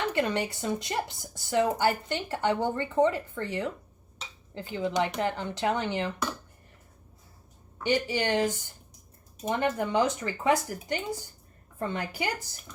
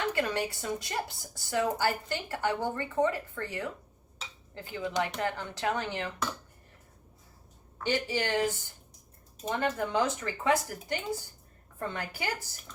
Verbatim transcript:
I'm going to make some chips, so I think I will record it for you, if you would like that. I'm telling you, it is one of the most requested things from my kids.